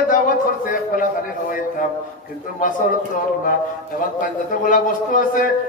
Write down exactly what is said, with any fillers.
দাওয়াত করছে খোলা খালি খাওয়াইতাম কিন্তু মাছের তো না এখন পাঞ্জাতগুলা বস্তু আছে